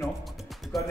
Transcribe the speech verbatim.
No, because